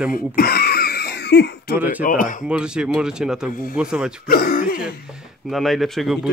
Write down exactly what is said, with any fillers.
temu upuść. Możecie, o. tak, możecie, możecie na to głosować w plebiscycie na najlepszego